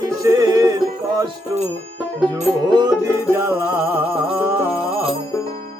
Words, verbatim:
কিসের কষ্ট যদি জ্বালা